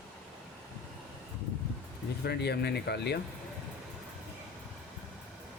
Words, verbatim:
देखिए फ्रेंड, ये हमने निकाल लिया।